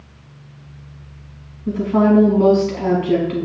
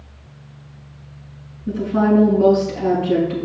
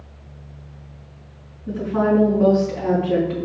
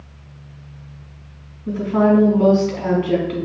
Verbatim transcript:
With the final, most abject